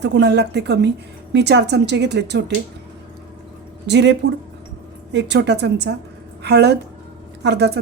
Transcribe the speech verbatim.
तर कुणाला लागते कमी. मी चार चमचे घेतलेत छोटे. जिरेपूड एक छोटा चमचा, हळद अर्धा चमचा,